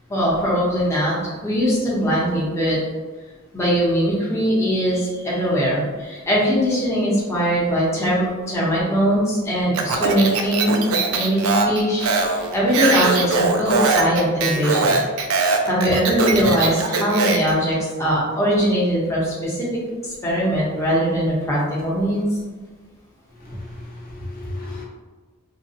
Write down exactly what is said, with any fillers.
Well, probably not. We use them blindly, but biomimicry is everywhere. Air conditioning inspired by term- termite mounds and swimming things that mimic fish. Everyday objects are full of science innovation. Have you ever realized how many objects uh, originated from specific experiment rather than the practical needs?